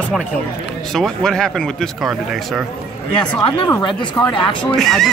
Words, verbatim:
just want to kill them. So what, what happened with this card today, sir? Yeah, so I've never read this card, actually. I just